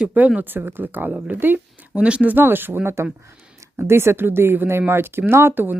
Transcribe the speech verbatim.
певно, це викликала в людей. Вони ж не знали, що вона там десять людей винаймають кімнату,